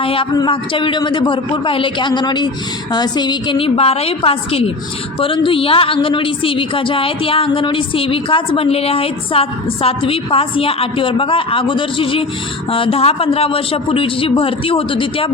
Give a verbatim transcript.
आहे. आपण मागच्या व्हिडिओमध्ये भरपूर पाहिलं की अंगणवाडी सेविकेंनी बारावी पास केली, परंतु या अंगणवाडी सेविका ज्या आहेत या अंगणवाडी सेविकाच बनलेल्या आहेत सात सातवी पास या अटीवर. बघा, अगोदरची जी दहा पंधरा वर्षापूर्वीची जी भरती होत होती त्या